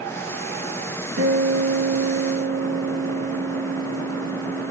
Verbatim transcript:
(no speech)